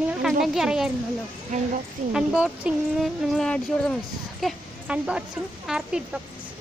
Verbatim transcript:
Content അറിയാമായിരുന്നല്ലോ. Unboxing നിങ്ങൾ അടിച്ചു കൊടുത്ത okay. Unboxing R P docs